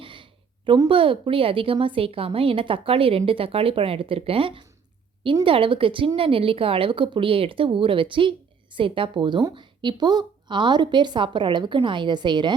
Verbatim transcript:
ரொம்ப புளி அதிகமாக சேர்க்காமல், ஏன்னா தக்காளி ரெண்டு தக்காளி பழம் எடுத்திருக்கேன். இந்த அளவுக்கு சின்ன நெல்லிக்காய் அளவுக்கு புளியை எடுத்து ஊற வச்சு சேர்த்தா போதும். இப்போது ஆறு பேர் சாப்பிட்ற அளவுக்கு நான் இதை செய்கிறேன்.